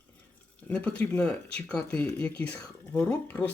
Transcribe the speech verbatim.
Не потрібно чекати якихось хвороб, просто